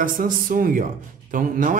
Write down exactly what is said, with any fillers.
a Samsung, ó. Então, não